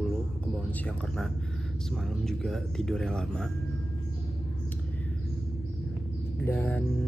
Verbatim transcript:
Aku bangun siang karena semalam juga tidurnya lama. Dan